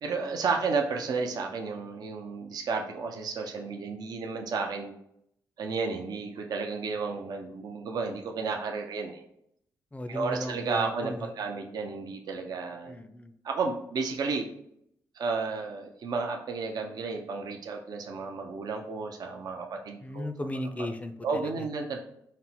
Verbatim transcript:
Pero sa'kin, ah, personally sa'kin yung yung diskarte ko kasi sa social media hindi naman sa'kin ano yan, eh, hindi ko talagang ginawang kumbaga hindi ko kina-career yan, eh. Oo, May 'di mo oras ginawang talaga ako na trabaho. paggamit niyan hindi talaga Mm. ako basically, ah, yung mga app na ginagamit ko lang yung pang-reach out lang sa mga magulang ko, sa mga kapatid ko, Hmm, sa mga communication po oo, talaga. gano'n lang tal